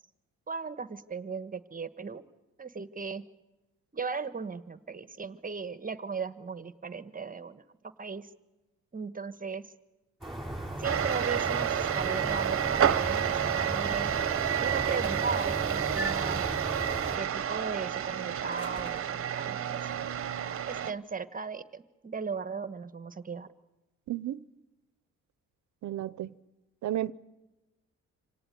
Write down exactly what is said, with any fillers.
cuantas especies de aquí de Perú. Así que llevar algunas, ¿no? Porque siempre la comida es muy diferente de uno a otro país. Entonces, siempre hubiésemos estado llevando provisiones hasta también uno preguntar al final qué tipo de supermercados o mercados estén cerca de, del lugar de donde nos vamos a quedar. Ujú, me late. También